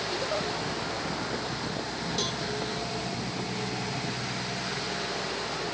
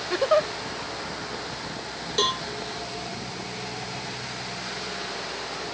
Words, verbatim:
(no speech)